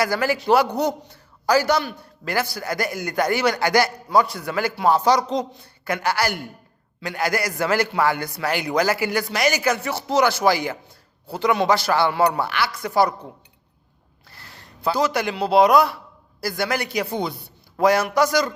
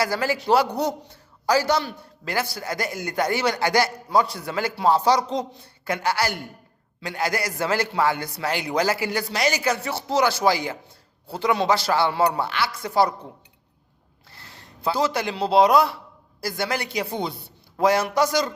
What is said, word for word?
الزمالك يواجهه ايضا بنفس الاداء اللي تقريبا اداء ماتش الزمالك مع فاركو كان اقل من اداء الزمالك مع الاسماعيلي، ولكن الاسماعيلي كان فيه خطوره شويه، خطوره مباشره على المرمى عكس فاركو. فتوتال المباراه الزمالك يفوز وينتصر